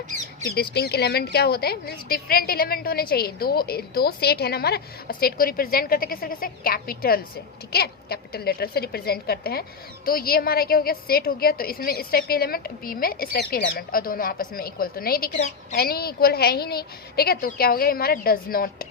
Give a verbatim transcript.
कि distinct element क्या होता है, मीन्स डिफरेंट एलिमेंट होने चाहिए। दो दो सेट है ना हमारा, और सेट को रिप्रेजेंट करते हैं किस तरीके से, कैपिटल से, ठीक है, कैपिटल लेटर से रिप्रेजेंट करते हैं। तो ये हमारा क्या हो गया, सेट हो गया। तो इसमें इस टाइप के एलिमेंट, बी में इस टाइप के एलिमेंट, और दोनों आपस में इक्वल तो नहीं दिख रहा है, नहीं इक्वल है ही नहीं, ठीक है। तो क्या हो गया हमारा, डज नॉट